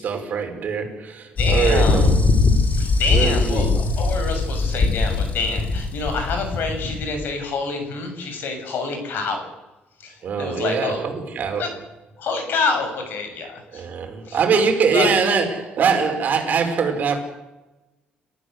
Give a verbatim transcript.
stuff right there. Damn. Right. Damn. Well, oh, we're not supposed to say damn, but damn. You know, I have a friend, she didn't say holy hmm, she said holy cow. Well, it was yeah, like, oh, holy cow. Holy cow. Okay, yeah. yeah. I mean, you can, yeah, that, that, I, I've heard that